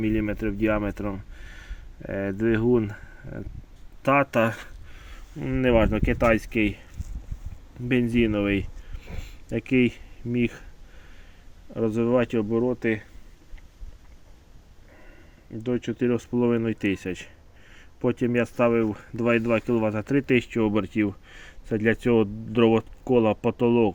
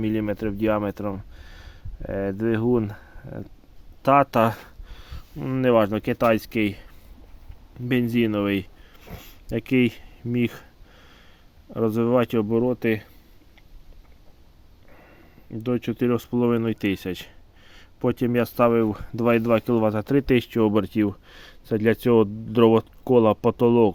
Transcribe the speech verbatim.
міліметрів діаметром двигун Тата, неважно, китайський, бензиновий, який міг розвивати обороти до чотирьох з половиною тисяч. Потім я ставив два і два кіловата за три тисячі обертів. Це для цього дровокола потолок